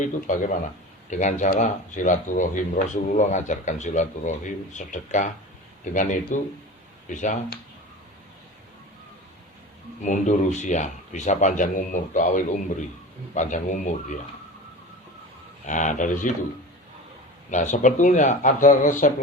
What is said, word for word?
Itu bagaimana? Dengan cara silaturahim. Rasulullah mengajarkan silaturahim, sedekah. Dengan itu bisa mundur usia, bisa panjang umur, ta'awil umri, panjang umur dia. Nah, dari situ. Nah, sebetulnya ada resep